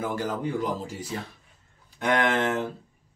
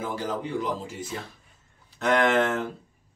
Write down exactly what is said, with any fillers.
non che la io lo amo te sia eh